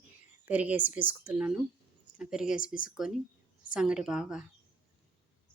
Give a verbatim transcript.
పెరిగేసి పిసుకుతున్నాను. పెరిగేసి పిసుక్కొని సంగటి బాగా